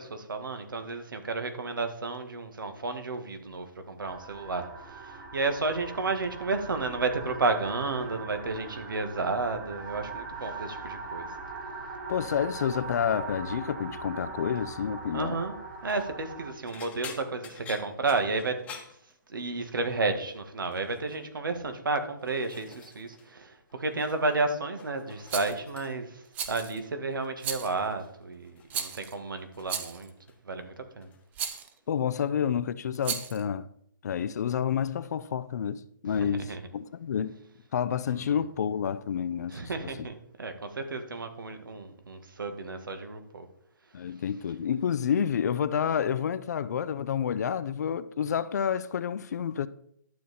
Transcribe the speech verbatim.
pessoas falando, então às vezes assim, eu quero recomendação de um, sei lá, um fone de ouvido novo pra comprar um celular. E aí é só a gente como a gente conversando, né? Não vai ter propaganda, não vai ter gente enviesada. Eu acho muito bom esse tipo de coisa. Pô, sério? Você usa pra, pra dica, pra de comprar coisa, assim, opinião? Aham. Uhum. É, você pesquisa assim, um modelo da coisa que você quer comprar, e aí vai... E escreve Reddit no final. Aí vai ter gente conversando, tipo, ah, comprei, achei isso, isso, isso. Porque tem as avaliações, né, de site, mas ali você vê realmente relato e não tem como manipular muito. Vale muito a pena. Pô, bom saber, eu nunca tinha usado pra... Pra isso, eu usava mais pra fofoca mesmo, mas vou saber. Fala bastante RuPaul lá também, né? É, com certeza tem uma, um, um sub, né, só de RuPaul. Aí tem tudo. Inclusive, eu vou dar, eu vou entrar agora, eu vou dar uma olhada e vou usar pra escolher um filme pra